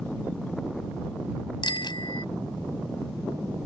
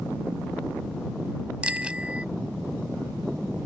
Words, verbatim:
(no speech)